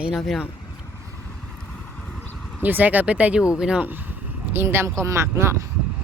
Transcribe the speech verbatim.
พี่น้องพี่น้องอยู่ใส่กับเป็นตาอยู่พี่น้องยิงตามความหมักเนาะ